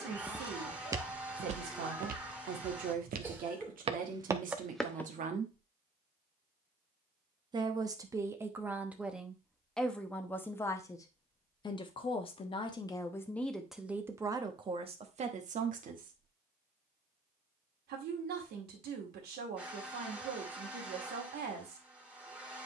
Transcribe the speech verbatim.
see," said his father as they drove through the gate which led into Mister McDonald's run. There was to be a grand wedding. Everyone was invited. And of course the nightingale was needed to lead the bridal chorus of feathered songsters. "Have you nothing to do but show off your fine clothes and give yourself airs?"